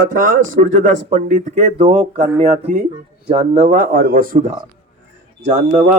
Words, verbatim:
था सूर्यदास पंडित के दो कन्या थी, जानवा और वसुधा। जानवा